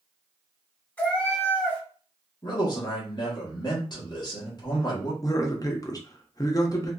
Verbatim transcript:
Reynolds and I never meant to listen. Upon my wo Where are the papers? Have you got the pa